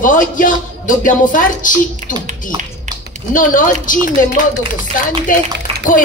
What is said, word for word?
Voglio, dobbiamo farci tutti, non oggi ma in modo costante,